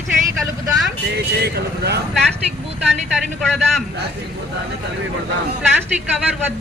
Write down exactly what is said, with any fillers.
చేయి కలుపుదాం ప్లాస్టిక్ భూతాన్ని తరిమి కొడదాం ప్లాస్టిక్ కవర్ వద్దు